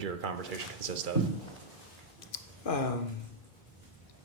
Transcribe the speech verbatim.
your conversation consist of? Um,